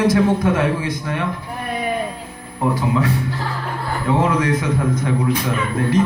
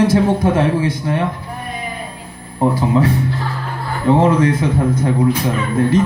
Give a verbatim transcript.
제목 다들 알고 계시나요? 네. 어 정말? 영어로 돼 있어 다들 잘 모를 줄 알았는데.